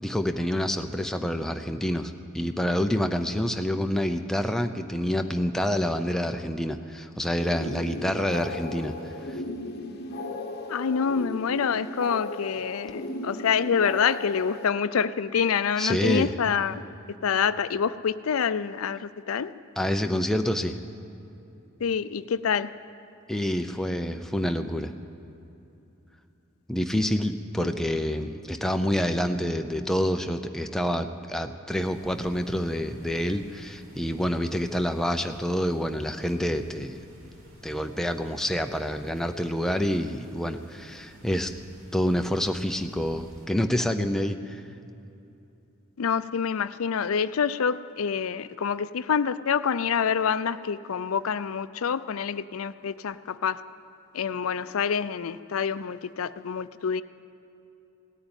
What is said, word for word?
Dijo que tenía una sorpresa para los argentinos y para la última canción salió con una guitarra que tenía pintada la bandera de Argentina. O sea, era la guitarra de Argentina. Ay, no, me muero. Es como que... O sea, es de verdad que le gusta mucho Argentina, ¿no? No sí. Tenía esa, esa data. ¿Y vos fuiste al, al recital? A ese concierto, sí. Sí, ¿y qué tal? Y fue, fue una locura. Difícil porque estaba muy adelante de, de todo, yo estaba a tres o cuatro metros de, de él y bueno, viste que están las vallas, todo, y bueno, la gente te, te golpea como sea para ganarte el lugar y bueno, es todo un esfuerzo físico, que no te saquen de ahí. No, sí me imagino. De hecho yo eh, como que sí fantaseo con ir a ver bandas que convocan mucho, ponele que tienen fechas capaz en Buenos Aires en estadios multitudinarios